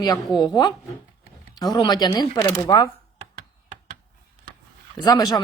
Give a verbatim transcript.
якого громадянин перебував за межами